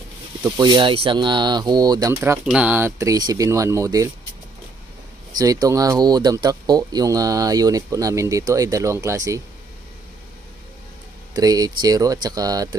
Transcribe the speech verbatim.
Ito po ya isang uh, Huo dump truck na three seventy-one model. So itong uh, Huo dump truck po, yung uh, unit po namin dito ay dalawang klase, three eighty at saka